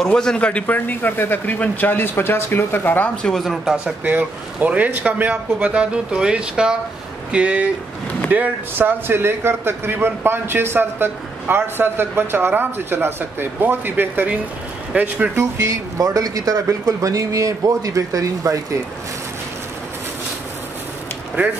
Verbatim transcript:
और वजन का डिपेंड नहीं करते, तकरीबन चालीस पचास किलो तक आराम से वजन उठा सकते हैं। और एज का मैं आपको बता दूं तो एज का कि डेढ़ साल से लेकर तकरीबन पाँच छः साल तक, आठ साल तक बच्चा आराम से चला सकते हैं। बहुत ही बेहतरीन एच पी टू की मॉडल की तरह बिल्कुल बनी हुई है, बहुत ही बेहतरीन बाइक है। रेड